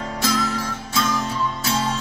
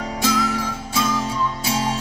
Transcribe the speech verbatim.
(no speech)